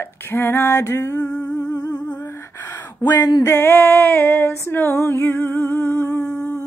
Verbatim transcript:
What can I do when there's no you?